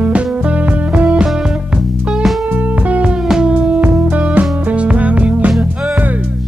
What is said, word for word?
Next time you get an urge